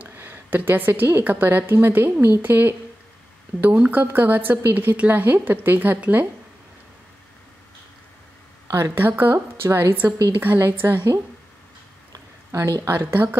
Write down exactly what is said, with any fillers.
तर त्यासाठी एका परातीमध्ये मी इथे दोन कप गव्हाचं पीठ घेतलं आहे, तर ते घातलंय. अर्धा कप ज्वारीचं पीठ घालायचं आहे आणि अर्धा कप